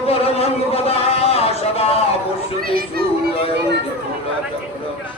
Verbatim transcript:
परमं पदा सदा पुष्यति सूर्यं जगुना चक्र